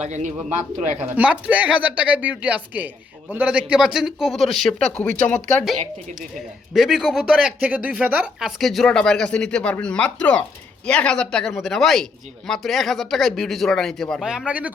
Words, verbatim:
মাত্র এক হাজার মাত্র এক হাজার টাকায় বিউটি আজকে বন্ধুরা দেখতে পাচ্ছেন কবুতরের শেপটা খুবই চমৎকার এক থেকে দুই ফেদার বেবি কবুতর এক থেকে দুই ফেদার আজকে জোড়াটা বাইরের কাছে নিতে পারবেন মাত্র এক হাজার টাকার মধ্যে না ভাই মাত্র এক হাজার টাকায় বিউটি জোড়াটা নিতে পারবেন ভাই আমরা কিন্তু